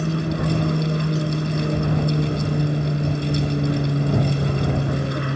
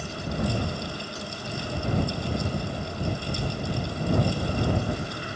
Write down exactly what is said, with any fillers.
(no speech)